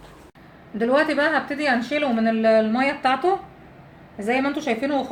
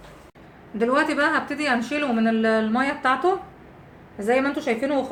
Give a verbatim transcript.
دلوقتي بقى هبتدي انشيله من الميه بتاعته زي ما انتوا شايفينه